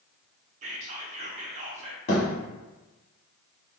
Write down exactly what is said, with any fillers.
Ett av gruppi kahve.